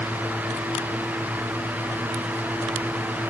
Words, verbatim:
(no speech)